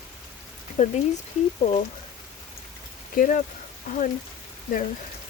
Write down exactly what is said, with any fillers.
But these people get up on their